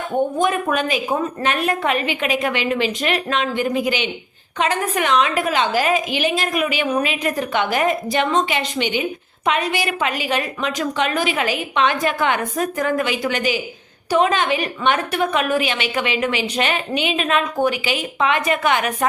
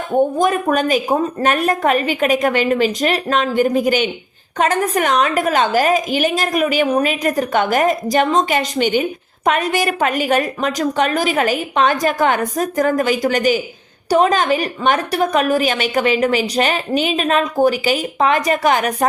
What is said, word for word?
ஒவ்வொரு குழந்தைக்கும் நல்ல கல்வி கிடைக்க வேண்டும் என்று நான் விரும்புகிறேன். கடந்த சில ஆண்டுகளாக இளைஞர்களுடைய முன்னேற்றத்திற்காக ஜம்மு காஷ்மீரில் பல்வேறு பள்ளிகள் மற்றும் கல்லூரிகளை பாஜக அரசு திறந்து வைத்துள்ளது. தோடாவில் மருத்துவ கல்லூரி அமைக்க வேண்டும் என்ற நீண்ட நாள் கோரிக்கை பாஜக அரசால்